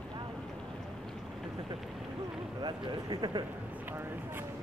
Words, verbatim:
So that's good. All right.